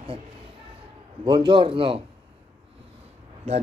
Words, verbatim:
Buongiorno.